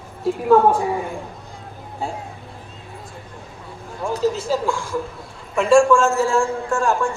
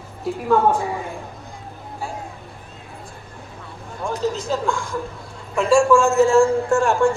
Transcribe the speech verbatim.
टिपी मामा समोर आहे. हो ते दिसतात ना. पंढरपुरात गेल्यानंतर आपण